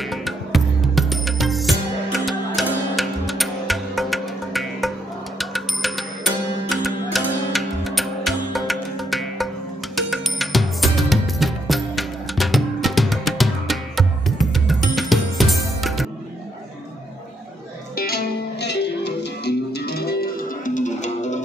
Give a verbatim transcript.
(no speech)